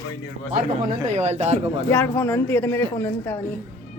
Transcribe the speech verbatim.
अर्को फोन हो नि त यो अहिले त अर्को भयो। अर्को फोन हो नि त यो त मेरो फोन हो नि त अनि